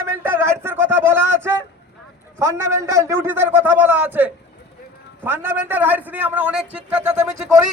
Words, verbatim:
Fundamental রাইটসের কথা বলা আছে, ফান্ডামেন্টাল ডিউটিসের কথা বলা আছে। ফান্ডামেন্টাল রাইটস নিয়ে আমরা অনেক চিৎকার চেঁচামেচি করি।